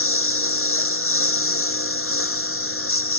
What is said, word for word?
(no speech)